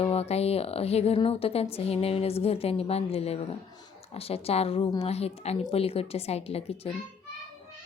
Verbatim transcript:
तेव्हा काही हे घर नव्हतं त्यांचं, हे नवीनच घर त्यांनी बांधलेलं आहे बघा. अशा चार रूम आहेत आणि पलीकडच्या साईडला किचन.